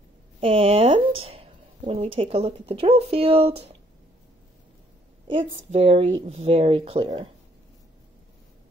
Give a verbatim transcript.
And when we take a look at the drill field, it's very, very clear.